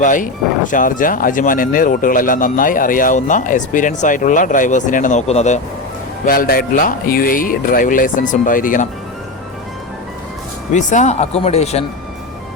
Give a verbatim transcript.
Dubai, Sharjah, Ajman എന്നീ റൂട്ടുകളെല്ലാം നന്നായി അറിയാവുന്ന എക്സ്പീരിയൻസ് ആയിട്ടുള്ള ഡ്രൈവേഴ്സിനെയാണ് നോക്കുന്നത്. വാലിഡ് ആയിട്ടുള്ള U A E driving licence ഉണ്ടായിരിക്കണം. Visa, accommodation,